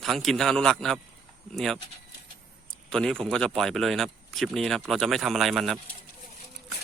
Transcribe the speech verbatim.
ทั้งกินทั้งอนุรักษ์นะครับนี่ครับตัวนี้ผมก็จะปล่อยไปเลยนะครับคลิปนี้นะครับเราจะไม่ทำอะไรมันนะครับ